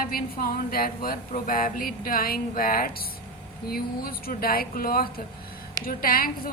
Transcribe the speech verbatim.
have been found that were probably dyeing vats used to dye cloth. जो tanks